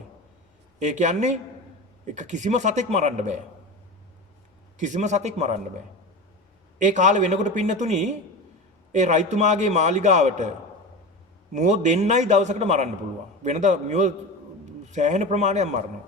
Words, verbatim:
ඒ කියන්නේ එක කිසිම සතෙක් මරන්න බෑ. කිසිම සතෙක් මරන්න බෑ. ඒ කාලේ වෙනකොට පින්නතුණි ඒ රයිතුමාගේ මාලිගාවට මුව දෙන්නයි දවසකට මරන්න පුළුවන්. වෙනදා මුව සෑහෙන ප්‍රමාණයක් මරනවා.